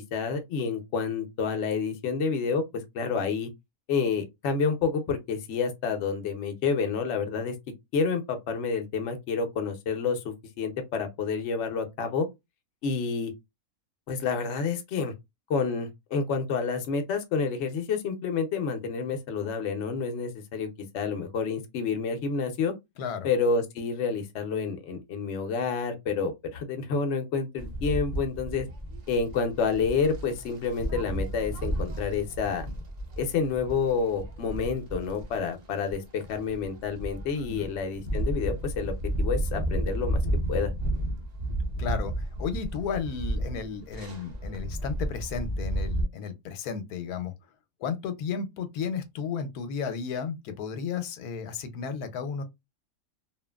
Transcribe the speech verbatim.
Y en cuanto a la edición de video, pues claro, ahí, eh, cambia un poco porque sí hasta donde me lleve, ¿no? La verdad es que quiero empaparme del tema, quiero conocer lo suficiente para poder llevarlo a cabo y, pues, la verdad es que con en cuanto a las metas con el ejercicio, simplemente mantenerme saludable, ¿no? No es necesario quizá a lo mejor inscribirme al gimnasio, Claro. pero sí realizarlo en en en mi hogar, pero pero de nuevo no encuentro el tiempo. Entonces, en cuanto a leer, pues simplemente la meta es encontrar esa ese nuevo momento, ¿no? Para para despejarme mentalmente y en la edición de video, pues el objetivo es aprender lo más que pueda. Claro. Oye, y tú al en el en el en el instante presente, en el en el presente, digamos, ¿cuánto tiempo tienes tú en tu día a día que podrías, eh, asignarle a cada uno